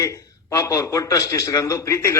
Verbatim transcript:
ಪಾಪ ಅವ್ರು ಕೊಟ್ಟಷ್ಟು ಇಷ್ಟೊಂದು ಪ್ರೀತಿ